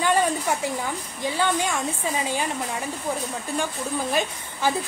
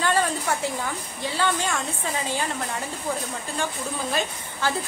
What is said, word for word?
அதனால வந்து பாத்தீங்கன்னா எல்லாமே அனுசரணையா நம்ம நடந்து போறது மட்டும்தான் குடும்பங்கள். அதுக்கு